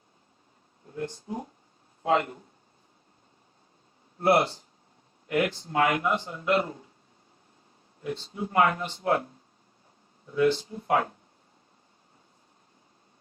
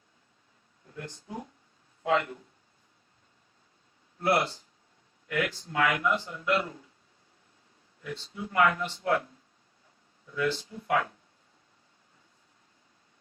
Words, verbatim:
raised to five plus x minus under root x cube minus one raised to five.